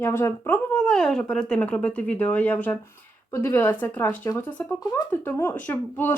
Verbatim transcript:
Я вже пробувала, я вже перед тим, як робити відео, я вже подивилася краще його це запакувати, тому щоб було